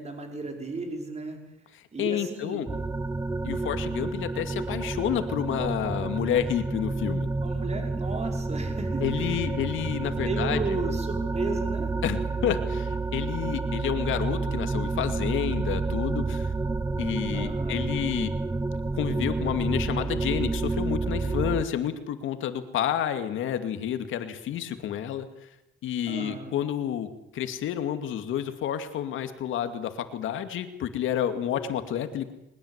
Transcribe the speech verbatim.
da maneira deles, né. É, E assim então, e o Forrest Gump ele até se apaixona por uma mulher hippie no filme. uma mulher nossa, Ele ele na verdade meio surpresa, né. ele ele é um garoto que nasceu em fazenda, tudo, e ele conviveu com uma menina chamada Jenny, que sofreu muito na infância, muito por conta do pai, né, do enredo que era difícil com ela. E Aham. quando cresceram ambos os dois, o Forrest foi mais para o lado da faculdade, porque ele era um ótimo atleta, ele